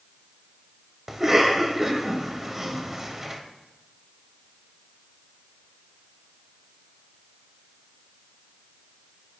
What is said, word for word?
(no speech)